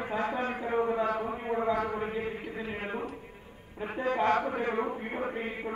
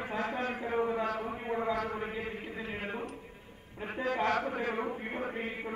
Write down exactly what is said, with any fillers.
శాస్త్రాన్ని ಕೆಲವು ಭೂಮಿ ಒಳಗಾಗುವವರಿಗೆ ಚಿಕಿತ್ಸೆ ನೀಡಲು ಪ್ರತ್ಯೇಕ ಆಸ್ಪತ್ರೆಗಳು, ಫೀವರ್ ಕ್ಲಿನಿಕ್ಗಳು